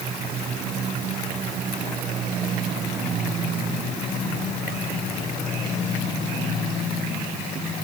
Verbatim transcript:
(no speech)